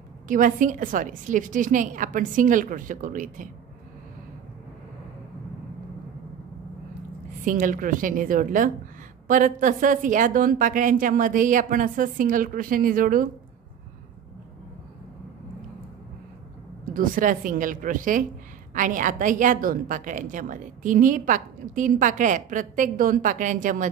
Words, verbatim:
किंवा Singh sorry slip stitch नाही, आपण सिंगल क्रोशे करू. इथे सिंगल क्रोशेने जोडलं. परत तसंच या दोन पाकळ्यांच्या मध्येही आपण असं सिंगल क्रोशेने जोडू. दुसरा सिंगल क्रोशे आणि आता या दोन पाकळ्यांच्या मध्ये तिन्ही पाक तीन पाकळ्या प्रत्येक दोन पाकळ्यांच्या मध्ये